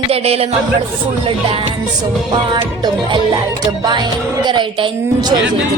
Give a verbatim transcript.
ഇതിൻ്റെ ഇടയിൽ നമ്മൾ ഫുള്ള് ഡാൻസും പാട്ടും എല്ലായിട്ട് ഭയങ്കരമായിട്ട് എൻജോയ് ചെയ്തു.